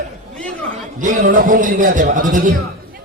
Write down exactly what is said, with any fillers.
Dia kalau nak pun dia ada apa tu lagi?